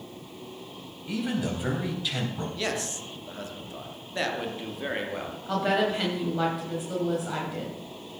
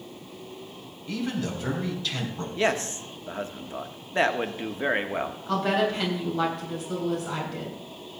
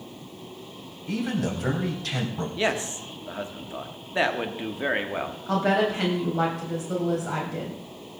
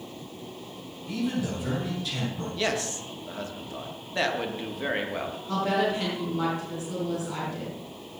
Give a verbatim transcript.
Even the very tent ropes. Yes, the husband thought. That would do very well. I'll bet a penny you liked it as little as I did.